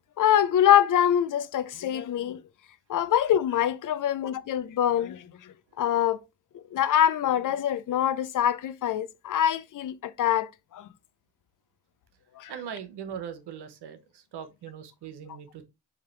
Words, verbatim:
Uh, gulab jamun just excited me. Uh, why do microwave metal burn? Uh, I'm a desert, not a sacrifice. I feel attacked. And my, you know, Rasgulla said, "Stop, you know, squeezing me to